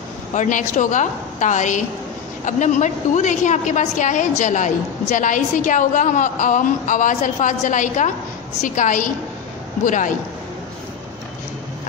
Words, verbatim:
और नेक्स्ट होगा तारे। अब नंबर टू देखें आपके पास क्या है, जलाई। जलाई से क्या होगा, हम हम आवाज़ अल्फाज जलाई का, सिकाई, बुराई।